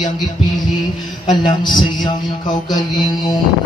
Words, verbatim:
yang dipilih alang sayang kau galingon.